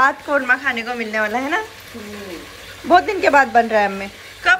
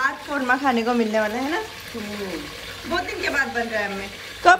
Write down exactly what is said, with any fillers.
आज कोरमा खाने को मिलने वाला है ना, बहुत दिन के बाद बन रहा है हमें। कब